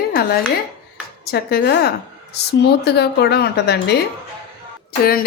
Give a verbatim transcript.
అలాగే చక్కగా స్మూత్గా కూడా ఉంటుందండి. చూడండి